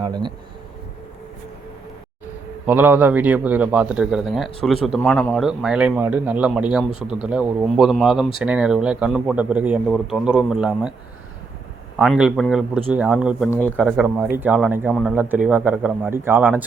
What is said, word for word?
நாளுங்க. முதலாவதாக வீடியோ பதிவில் பார்த்துட்டு இருக்கிறதுங்க சுழி சுத்தமான மாடு, மயிலை மாடு, நல்ல மடிகாம்பு சுத்தத்தில் ஒரு ஒம்பது மாதம் சினை நிறைவில் கண்ணு போட்ட பிறகு எந்த ஒரு தொந்தரவும் இல்லாமல் ஆண்கள் பெண்கள் பிடிச்சி ஆண்கள் பெண்கள் கறக்கிற மாதிரி, கால் அணைக்காமல் நல்லா தெளிவாக கறக்கிற மாதிரி, கால் அணைச்சி